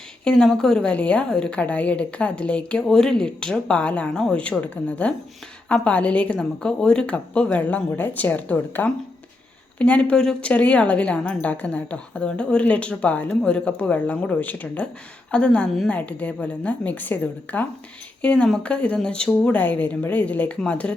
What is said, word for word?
ഇനി നമുക്ക് ഒരു വലിയ ഒരു കടായി എടുക്കുക. അതിലേക്ക് ഒരു ലിറ്റർ പാലാണ് ഒഴിച്ചു കൊടുക്കുന്നത്. ആ പാലിലേക്ക് നമുക്ക് ഒരു കപ്പ് വെള്ളം കൂടെ ചേർത്ത് കൊടുക്കാം. അപ്പോൾ ഞാനിപ്പോൾ ഒരു ചെറിയ അളവിലാണ് ഉണ്ടാക്കുന്നത് കേട്ടോ. അതുകൊണ്ട് ഒരു ലിറ്റർ പാലും ഒരു കപ്പ് വെള്ളം കൂടെ ഒഴിച്ചിട്ടുണ്ട്. അത് നന്നായിട്ട് ഇതേപോലെ ഒന്ന് മിക്സ് ചെയ്ത് കൊടുക്കുക. ഇനി നമുക്ക് ഇതൊന്ന് ചൂടായി വരുമ്പോൾ ഇതിലേക്ക് മധുര